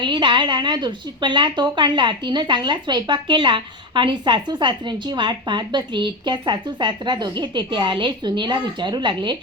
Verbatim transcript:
डाळ दाणा दूषित पडला तो काढला. तिनं चांगला स्वयंपाक केला आणि सासू सासऱ्यांची वाट पाहत बसली. इतक्यात सासू सासरा दोघे तेथे आले. सुनेला विचारू लागले,